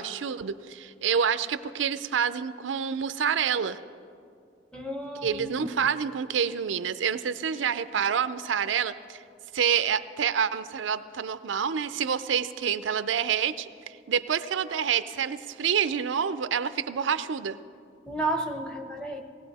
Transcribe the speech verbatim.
borrachudo, eu acho que é porque eles fazem com mussarela. Hum. Eles não fazem com queijo Minas. Eu não sei se você já reparou, a mussarela, você, até a mussarela tá normal, né? Se você esquenta, ela derrete. Depois que ela derrete, se ela esfria de novo, ela fica borrachuda. Nossa, eu nunca reparei.